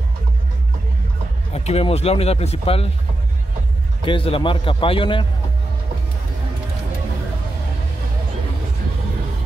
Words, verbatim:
Aquí vemos la unidad principal, que es de la marca Pioneer.